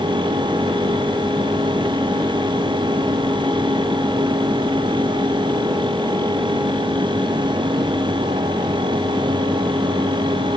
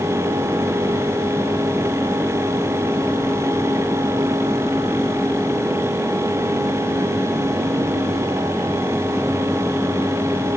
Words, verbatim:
(no speech)